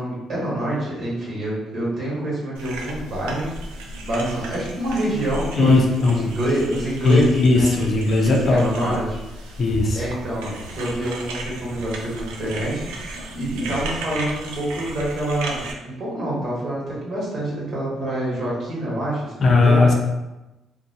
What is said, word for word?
É, no norte, enfim, eu, eu tenho conhecimento de alguns bairros, bairros, não, é tipo uma região que Isso, não. os ingleses, os ingleses, I- né, Isso, o inglês é ficaram top, no né? norte. É, Isso. então, eu vi algumas pessoas da internet e estavam falando um pouco daquela. Um pouco não, estavam falando até que bastante daquela praia Joaquina, eu acho, se não me Ah, engano.